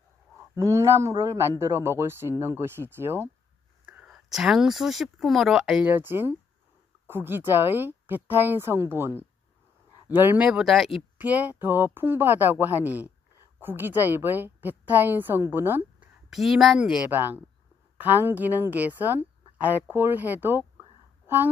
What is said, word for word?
묵나물을 만들어 먹을 수 있는 것이지요. 장수식품으로 알려진 구기자의 베타인 성분, 열매보다 잎이 더 풍부하다고 하니 구기자 잎의 베타인 성분은 비만 예방, 간 기능 개선, 알코올 해독,